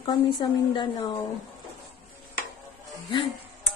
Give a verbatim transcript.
Kami sa Mindanao. Ayan.